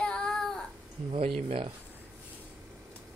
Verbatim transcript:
Vad är med?